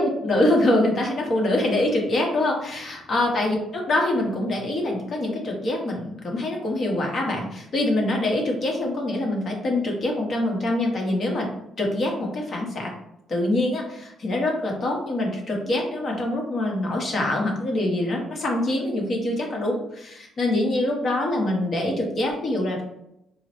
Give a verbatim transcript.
Phụ nữ thường thường người ta hay nói phụ nữ hay để ý trực giác, đúng hông? Ờ, tại vì trước đó thì mình cũng để ý là có những cái trực giác mình cảm thấy nó cũng hiệu quả á bạn. Tuy là mình nói để ý trực giác không có nghĩa là mình phải tin trực giác một trăm phần trăm nha, tại vì nếu mà trực giác một cái phản xạ tự nhiên á, thì nó rất là tốt, nhưng mà tr trực giác nếu mà trong lúc mà nỗi sợ hoặc cái điều gì đó nó xâm chiếm nhiều khi chưa chắc là đúng. Nên dĩ nhiên lúc đó là mình để ý trực giác, ví dụ là